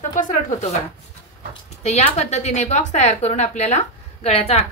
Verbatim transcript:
पसरट होतो गळा. तर या पद्धतीने बॉक्स तयार करून आपल्याला गळ्याचा